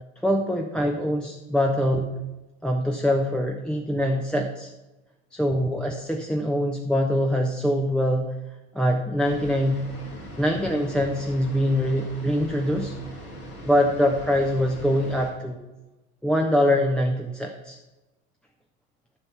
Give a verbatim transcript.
twelve point five ounce bottle um, to sell for eighty-nine cents. So a sixteen ounce bottle has sold well at ninety-nine ninety-nine cents since being re- reintroduced, but the price was going up to one dollar and nineteen cents.